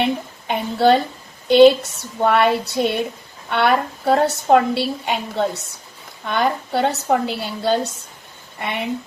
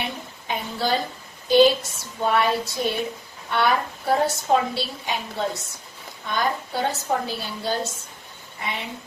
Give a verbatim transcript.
and angle X, Y, Z are corresponding angles, are corresponding angles, and